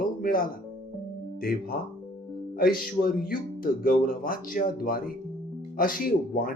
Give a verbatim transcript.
मिळाला तेव्हा ऐश्वर्युक्त गौरवाच्या द्वारे अशी वाणी